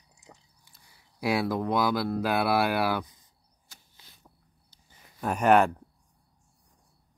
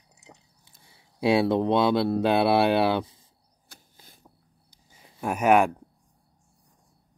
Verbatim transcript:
and the woman that I uh, I had